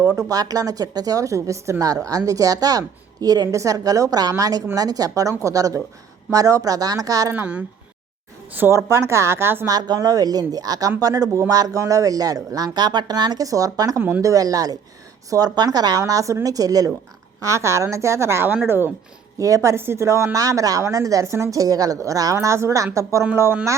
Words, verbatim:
లోటుపాట్లను చిట్ట చివరి చూపిస్తున్నారు. అందుచేత ఈ రెండు సర్గలు ప్రామాణికములని చెప్పడం కుదరదు. మరో ప్రధాన కారణం, శూర్పణఖ ఆకాశ మార్గంలో వెళ్ళింది, అకంపనుడు భూమార్గంలో వెళ్ళాడు. లంకాపట్టణానికి శూర్పణఖ ముందు వెళ్ళాలి. శూర్పణఖ రావణాసురుని చెల్లెలు. ఆ కారణం చేత రావణుడు ఏ పరిస్థితిలో ఉన్నా ఆమె రావణుని దర్శనం చేయగలదు. రావణాసురుడు అంతఃపురంలో ఉన్న